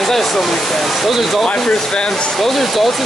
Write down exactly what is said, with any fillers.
Those are so many fans. Those are Dalton. My first fans. Those are Dalton.